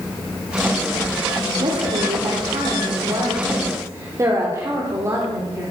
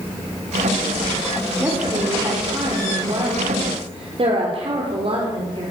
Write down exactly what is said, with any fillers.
There are a powerful lot of them here.